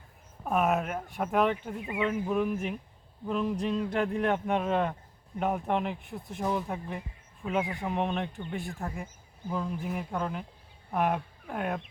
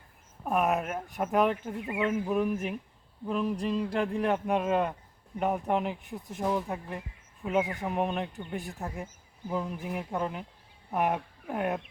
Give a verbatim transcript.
আর সাথে আরেকটা দিতে পারেন ব্রোঞ্জিং। ব্রোঞ্জিংটা দিলে আপনার ডালটা অনেক সুস্থ সবল থাকবে, ফুল আসার সম্ভাবনা একটু বেশি থাকে ব্রোঞ্জিংয়ের কারণে।